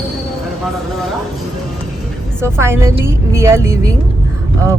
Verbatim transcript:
So finally we R living.